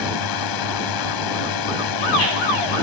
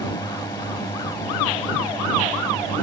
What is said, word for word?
(no speech)